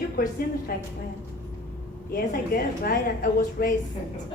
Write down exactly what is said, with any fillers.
Percent effect plan. Yes, I guess, right? I, I was raised